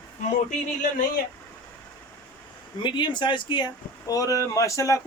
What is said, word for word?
मोटी नीलन नहीं है, मीडियम साइज़ की है और माशाल्लाह